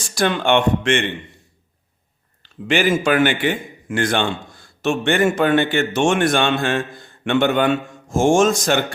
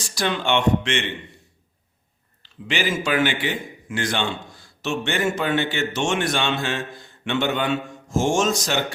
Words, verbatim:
System of bearing, bearing पढ़ने के निज़ाम। तो बेरिंग पढ़ने के दो निज़ाम हैं। Number one, whole circle